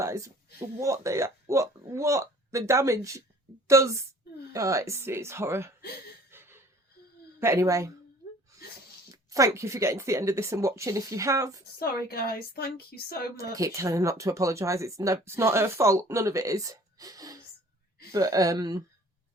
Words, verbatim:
what they what what the damage does. Oh, it's it's horror. But anyway, thank you for getting to the end of this and watching. If you have, sorry guys, thank you so much. I keep telling her not to apologise. It's no, it's not her fault. None of it is. But um,